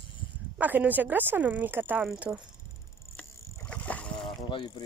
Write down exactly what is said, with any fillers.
Ma che non si aggrossano mica tanto. Ah,